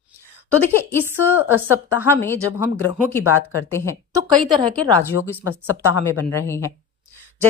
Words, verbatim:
तो देखिए, इस सप्ताह में जब हम ग्रहों की बात करते हैं तो कई तरह के राजयोग इस सप्ताह में बन रहे हैं।